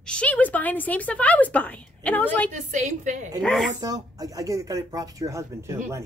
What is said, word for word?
she was buying the same stuff I was buying. And you I was like, like the same thing. And you know what though? I, I gotta give props to your husband too, mm-hmm. Lenny.